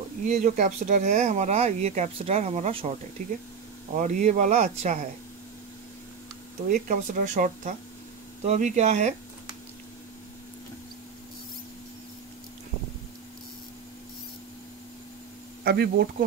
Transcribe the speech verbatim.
ये जो कैपेसिटर है हमारा, ये कैपेसिटर हमारा शॉर्ट है, ठीक है, और ये वाला अच्छा है, तो एक कैपेसिटर शॉर्ट था। तो अभी क्या है, अभी बोर्ड को